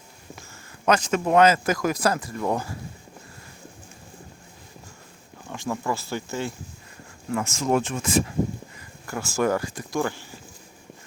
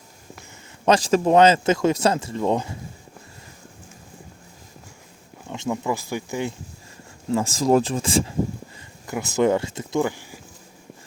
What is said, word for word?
Бачите, буває тихо і в центрі Львова. Можна просто йти і насолоджуватися красою архітектури.